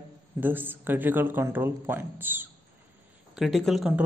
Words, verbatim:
thus critical control points. Critical control